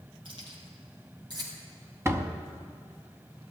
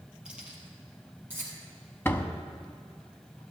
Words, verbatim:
(no speech)